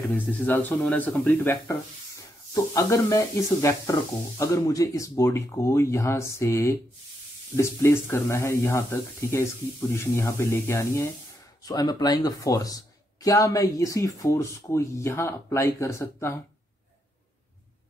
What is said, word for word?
This is also known as a complete vector. तो अगर मैं इस वेक्टर को, अगर मुझे इस बॉडी को यहां से डिस्प्लेस करना है यहां तक, ठीक है, इसकी पोजीशन यहां पे लेके आनी है, सो I am applying a force. क्या मैं इसी फोर्स को यहां अप्लाई कर सकता हूं?